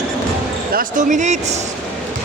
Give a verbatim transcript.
Last two minutes.